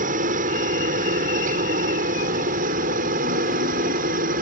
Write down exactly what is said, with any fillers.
(no speech)